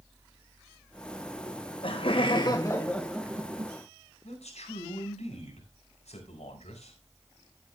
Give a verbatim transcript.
"That's true indeed," said the laundress.